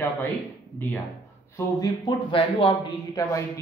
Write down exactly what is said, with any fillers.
by dr. So we put value of d theta by d